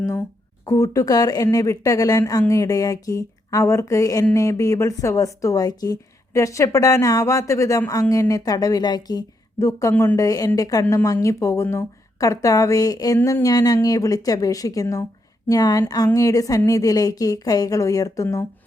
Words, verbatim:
കൂട്ടുകാർ എന്നെ വിട്ടകലാൻ അങ്ങ് ഇടയാക്കി. അവർക്ക് എന്നെ ബീഭത്സ വസ്തുവാക്കി. രക്ഷപ്പെടാനാവാത്ത വിധം അങ്ങ് എന്നെ തടവിലാക്കി. ദുഃഖം കൊണ്ട് എൻ്റെ കണ്ണ് മങ്ങിപ്പോകുന്നു. കർത്താവേ, എന്നും ഞാൻ അങ്ങയെ വിളിച്ചപേക്ഷിക്കുന്നു. ഞാൻ അങ്ങയുടെ സന്നിധിയിലേക്ക് കൈകൾ ഉയർത്തുന്നു.